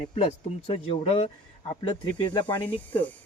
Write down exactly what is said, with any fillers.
plus तुमचं जेवढं आपलं थ्री फेजला पाणी निघतं